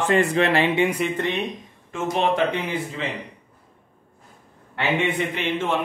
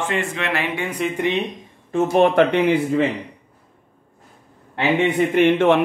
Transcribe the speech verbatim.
is given nineteen C three, two power thirteen is given. nineteen C three into one